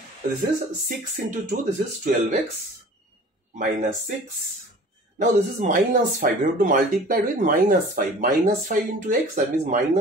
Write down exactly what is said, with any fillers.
This is six into two, this is twelve x minus six. Now this is minus five. We have to multiply it with minus five. Minus five into x, that means minus